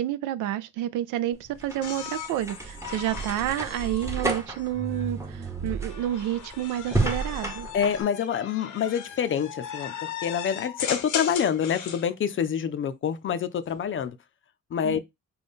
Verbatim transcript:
cima e pra baixo, de repente você nem precisa fazer uma outra coisa. Você já tá aí realmente num num num ritmo mais acelerado. É, mas é uma mas é diferente, assim, ó, porque na verdade eu tô trabalhando, né, tudo bem que isso exige do meu corpo, mas eu tô trabalhando. Mas Hum.